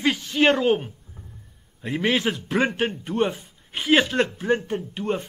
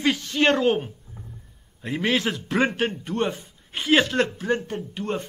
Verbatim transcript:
Viseer hom. Die mens is blind en doof, geestelik blind en doof.